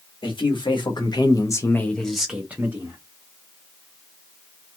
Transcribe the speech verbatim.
A few faithful companions he made his escape to Medina.